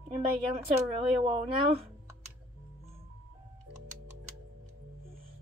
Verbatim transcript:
And my jumps are really low now.